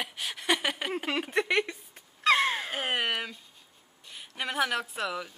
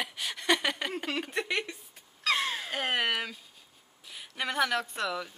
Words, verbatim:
Trist. uh, nej men han är också